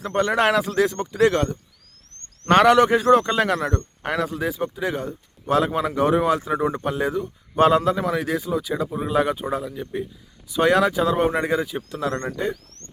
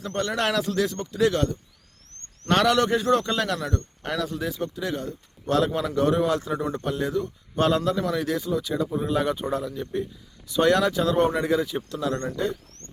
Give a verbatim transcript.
పల్లెడు ఆయన అసలు దేశభక్తుడే కాదు. నారా లోకేష్ కూడా ఒక్కళ్ళే అన్నాడు ఆయన అసలు దేశభక్తుడే కాదు. వాళ్ళకి మనం గౌరవం ఇవ్వాల్సినటువంటి పని లేదు. వాళ్ళందరినీ మనం ఈ దేశంలో చీడ పురుగులాగా చూడాలని చెప్పి స్వయానా చంద్రబాబు నాయుడు గారు చెప్తున్నారనంటే